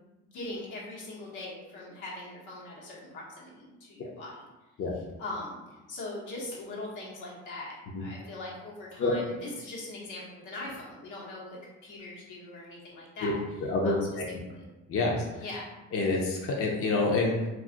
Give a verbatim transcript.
getting every single day from having your phone at a certain proximity to your body. Yeah. Um, so just little things like that, Mhm. I feel like over Yeah. time, and this is just an example with an iPhone. We don't know what computers do or anything like Yeah, that, the um, other thing. specifically. Yes, Yeah. and it's k and, you know, and